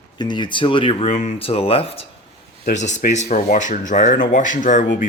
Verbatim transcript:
In the utility room to the left, there's a space for a washer and dryer, and a washer and dryer will be